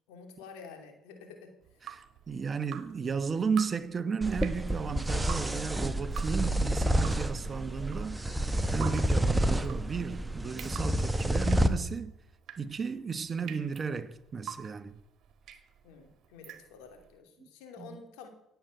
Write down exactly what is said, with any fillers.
Umut var yani. Yani yazılım sektörünün en büyük avantajı oraya robotiğin insana kıyaslandığında en büyük avantajı o. Bir, duygusal tepki vermemesi. İki, üstüne bindirerek gitmesi yani. Hı, medyatif olarak diyorsunuz. Şimdi onu tam